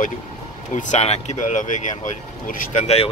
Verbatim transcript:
Hogy úgy szállnánk ki belőle a végén, hogy úristen, de jó,